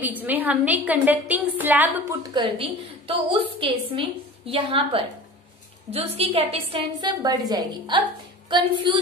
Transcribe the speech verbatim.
बीच में हमने conducting slab put कर दी तो उस केस में यहाँ पर जो उसकी कैपेसिटेंस बढ़ जाएगी। अब कंफ्यूज